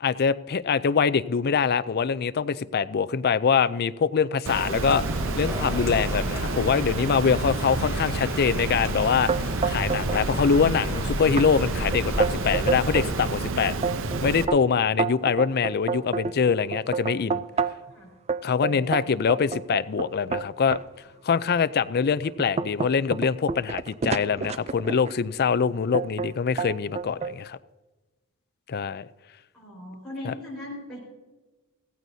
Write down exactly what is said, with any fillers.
อาจจะเพอาจจะวัยเด็กดูไม่ได้แล้วผมว่าเรื่องนี้ต้องเป็นสิบแปดบวกขึ้นไปเพราะว่ามีพวกเรื่องภาษาแล้วก็เรื่องความรุนแรงแบบเนี้ยผมว่าเดี๋ยวนี้มาเวลเขาเขาค่อนข้างชัดเจนในการแบบว่าขายหนังแล้วเพราะเขารู้ว่าหนังซูเปอร์ฮีโร่มันขายเด็กกว่าต่ำสิบแปดไม่ได้เพราะเด็กต่ำกว่าสิบแปดไม่ได้โตมาในยุคไอรอนแมนหรือว่ายุคอเวนเจอร์อะไรเงี้ยก็จะไม่อินเขาก็เน้นท่าเก็บแล้วว่าเป็นสิบแปดบวกอะไรนะครับก็ค่อนข้างจะจับเนื้อเรื่องที่แปลกดีเพราะเล่นกับเรื่องพวกปัญหาจิตใจอะไรแบบนะครับคนเป็นโรคซึมเศร้าโรคนู้นโรคนี้ดีก็ไม่เคยมีมาก่อนอะไรเงี้ยครับใช่อ๋อเขาเน้นทางด้านเป็น